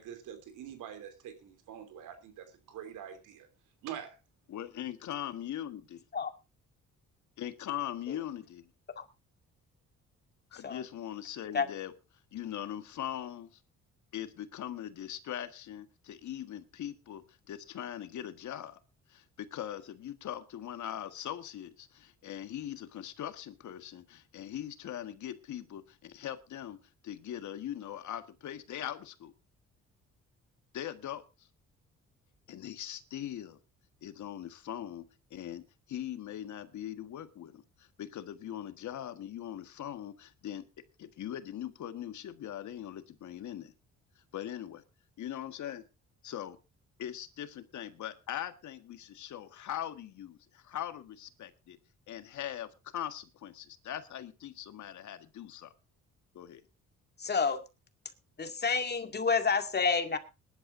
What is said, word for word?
good stuff to anybody that's taking these phones away. I think that's a great idea. Mwah. Well, in community, in community, so, I just want to say that, that, you know, them phones is becoming a distraction to even people that's trying to get a job. Because if you talk to one of our associates and he's a construction person and he's trying to get people and help them to get a, you know, occupation, they out of school. They're adults. And they still is on the phone, and he may not be able to work with them. Because if you're on a job and you're on the phone, then if you at the Newport News shipyard, they ain't gonna let you bring it in there. But anyway, you know what I'm saying? So it's different things. But I think we should show how to use it, how to respect it, and have consequences. That's how you teach somebody how to do something. Go ahead. So the saying, do as I say, not